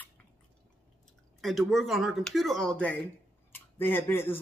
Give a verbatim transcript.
and to work on her computer all day. They had been at this